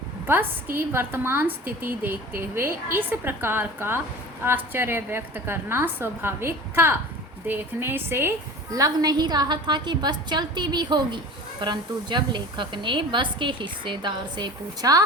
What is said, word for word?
बस की वर्तमान स्थिति देखते हुए इस प्रकार का आश्चर्य व्यक्त करना स्वाभाविक था। देखने से लग नहीं रहा था कि बस चलती भी होगी, परंतु जब लेखक ने बस के हिस्सेदार से पूछा